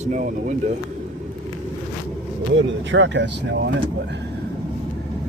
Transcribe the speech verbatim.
Snow on the window. The hood of the truck has snow on it, but